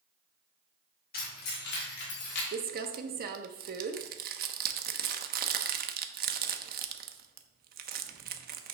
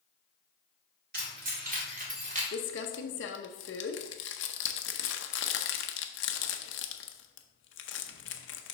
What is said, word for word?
Disgusting sound of food.